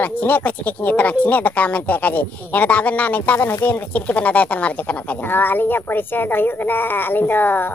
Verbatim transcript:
cine ko cike kini tara cine do ka mente kaji ena da aben na nita ben hujin cirki bena da tan mar jokan kaji alin ya परिचय do huyuk kana alin do